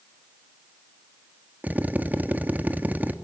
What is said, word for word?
(no speech)